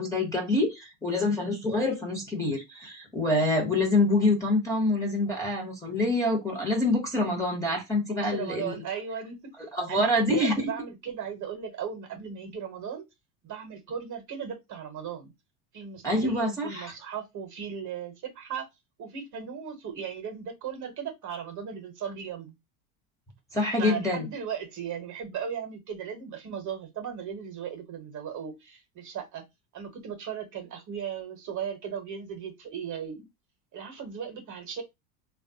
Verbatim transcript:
دقايق قبلي، ولازم فانوس صغير وفانوس كبير، و... ولازم بوجي وطمطم، ولازم بقى مصلية وقرآن، لازم بوكس رمضان ده، عارفة انت بقى بوكس ال... رمضان، ال... ايوه. الأفورة دي. انا بعمل كده، عايزه اقول لك، اول ما قبل ما يجي رمضان بعمل كورنر كده، ده بتاع رمضان، في المصليه أيوة وفي صح. المصحف وفي السبحه وفي فانوس و... يعني لازم ده كورنر كده بتاع رمضان اللي بنصلي جنبه. صح فلحد جدا. دلوقتي يعني بحب قوي اعمل كده، لازم يبقى في مظاهر طبعا غير الزواق اللي كنا بنزوقه للشقه. اما كنت بتفرج كان اخويا الصغير كده وبينزل يتف... يعني عارفه الزواق بتاع الشارع